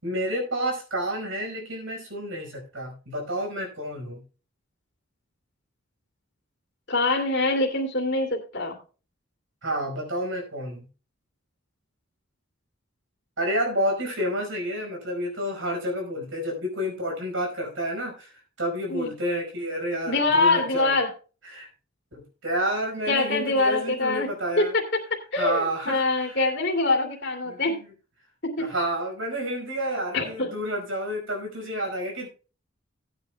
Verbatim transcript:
मेरे पास कान है लेकिन मैं सुन नहीं सकता। बताओ मैं कौन हूँ। कान है लेकिन सुन नहीं सकता। हाँ, बताओ मैं कौन हूँ। अरे यार, बहुत ही फेमस है ये। मतलब ये तो हर जगह बोलते हैं, जब भी कोई इंपॉर्टेंट बात करता है ना, तब ये हम्म, बोलते हैं कि अरे यार दो दीवार लग जाए। दीवार। तो यार, मैंने कहते हैं हिंट दिया दीवारों के इसलिए कान। तूने बताया। हाँ। हाँ, कहते हैं ना दीवारों के कान होते हैं। हाँ, मैंने हिंट दिया यार कि दूर हट जाओ, तभी तुझे याद आ गया कि